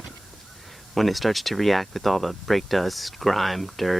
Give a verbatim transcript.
when it starts to react with all the brake dust, grime, dirt.